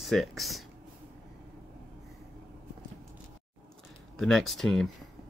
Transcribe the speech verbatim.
six. The next team